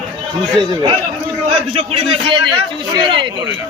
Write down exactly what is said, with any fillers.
চুষে দেবে, চুষিয়ে নে, চুষিয়ে নে।